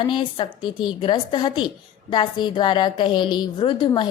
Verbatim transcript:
અને શક્તિથી ગ્રસ્ત હતી. દાસી દ્વારા કહેલી વૃદ્ધ મહિલા